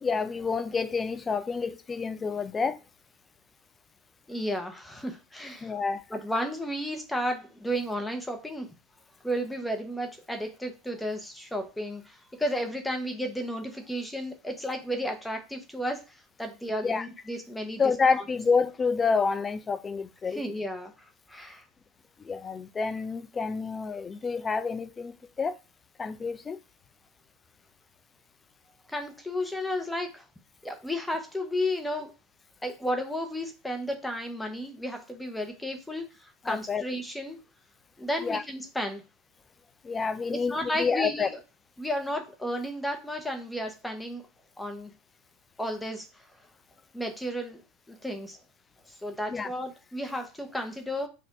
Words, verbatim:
Yeah, we won't get any shopping experience over there. Yeah. Yeah. But once we start doing online shopping, we'll be very much addicted to this shopping because every time we get the notification, it's like very attractive to us that they are Yeah. giving this many So that we discounts. go through the online shopping itself. Yeah. Yeah. Then can you do you have anything to tell? Conclusion? Conclusion is like, yeah, we have to be, you know, like whatever we spend the time, money, we have to be very careful, Aware. consideration, then Yeah. we can spend. Yeah, we It's need not to like be we aware. we are not earning that much and we are spending on all these material things. So that's Yeah. what we have to consider.